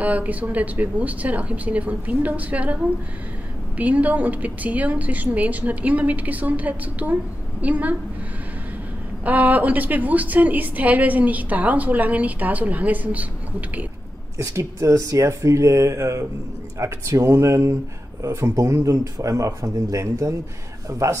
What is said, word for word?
äh, Gesundheitsbewusstsein, auch im Sinne von Bindungsförderung. Bindung und Beziehung zwischen Menschen hat immer mit Gesundheit zu tun, immer. Äh, und das Bewusstsein ist teilweise nicht da und so lange nicht da, solange es uns gut geht. Es gibt äh, sehr viele äh, Aktionen äh, vom Bund und vor allem auch von den Ländern. Was